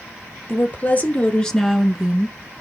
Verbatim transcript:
There were pleasant odors now and then,